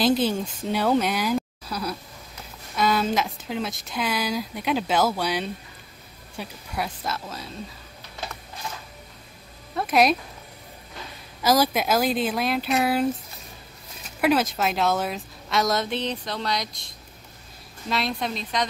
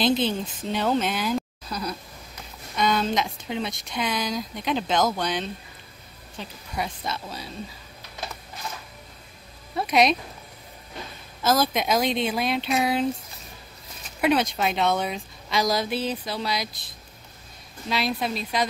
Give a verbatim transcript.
Hanging snowman. um, that's pretty much ten. They got a bell one. If I could press that one. Okay. Oh look, the L E D lanterns. Pretty much five dollars. I love these so much. nine seventy-seven.